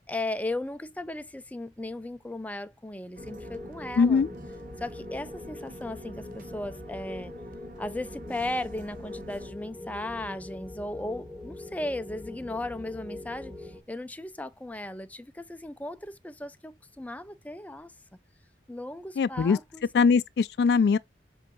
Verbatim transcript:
É, eu nunca estabeleci, assim, nenhum vínculo maior com ele, sempre foi com ela. Uhum. Só que essa sensação, assim, que as pessoas, eh, às vezes se perdem na quantidade de mensagens ou ou não sei, às vezes ignoram mesmo a mensagem, eu não tive só com ela, eu tive que assim, com outras pessoas que eu costumava ter, nossa, longos É, por isso que você papos. tá nesse questionamento.